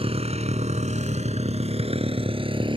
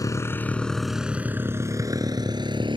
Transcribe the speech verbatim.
(no speech)